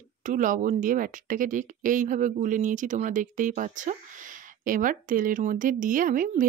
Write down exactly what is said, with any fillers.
একটু লবণ দিয়ে ব্যাটারটাকে ঠিক এইভাবে গুলে নিয়েছি, তোমরা দেখতেই পাচ্ছ। এবার তেলের মধ্যে দিয়ে আমি